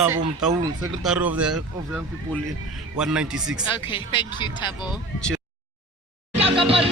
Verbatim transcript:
Thabo Motaung, Secretary of the of Young People one ninety-six. Okay, thank you, Thabo. Cheers.